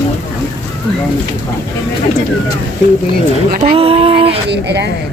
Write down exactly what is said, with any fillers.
คือเป็นยังไง